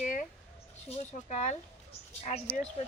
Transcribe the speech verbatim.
শুভ সকাল। আজ বৃহস্পতি